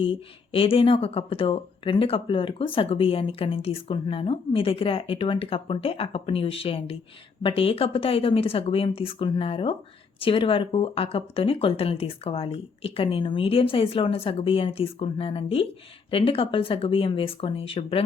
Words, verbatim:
ఏదైనా ఒక కప్పుతో రెండు కప్పుల వరకు సగ్గుబియ్యాన్ని ఇక్కడ నేను తీసుకుంటున్నాను. మీ దగ్గర ఎటువంటి కప్పు ఉంటే ఆ కప్పుని యూజ్ చేయండి. బట్ ఏ కప్పుతో అయితే మీరు సగ్గుబియ్యం తీసుకుంటున్నారో చివరి వరకు ఆ కప్పుతోనే కొలతలు తీసుకోవాలి. ఇక్కడ నేను మీడియం సైజులో ఉన్న సగ్గుబియ్యాన్ని తీసుకుంటున్నానండి. రెండు కప్పుల సగ్గుబియ్యం వేసుకొని శుభ్రంగా